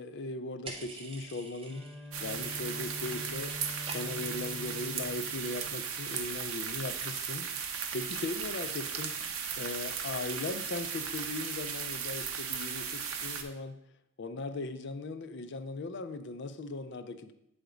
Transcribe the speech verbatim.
Ee, bu arada seçilmiş olmanın vermiş olduğu şey ise sana verilen görevi layıkıyla yapmak için elinden geleni yapmışsın. Peki şeyi merak ettim. Ee, ailen sen seçildiğin zaman, özellikle bir yürüyüşe çıktığın zaman onlar da heyecanlanıyor, heyecanlanıyorlar mıydı? Nasıldı onlardaki